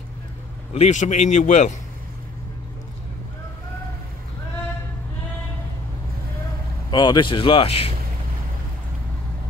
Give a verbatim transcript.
Leave something in your will. Oh, this is lush.